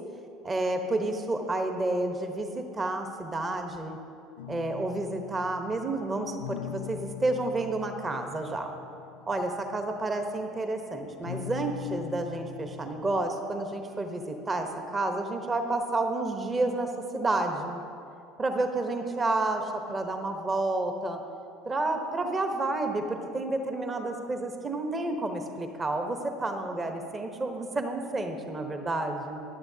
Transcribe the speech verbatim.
Eh, por isso a ideia de visitar a cidade, eh, ou visitar mesmo vamos supor que vocês estejam vendo uma casa já. Olha, essa casa parece interessante, mas antes da gente fechar negócio, quando a gente for visitar essa casa, a gente vai passar alguns dias nessa cidade, para ver o que a gente acha, para dar uma volta, para ver a vibe, porque tem determinadas coisas que não tem como explicar, ou você está num lugar e sente, ou você não sente, na verdade.